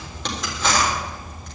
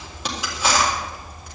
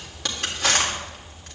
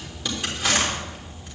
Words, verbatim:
(no speech)